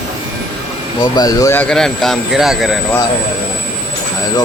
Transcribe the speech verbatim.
mobile જોયા કરે ને કામ કર્યા કરે ને વાહ